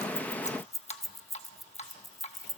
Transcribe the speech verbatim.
(no speech)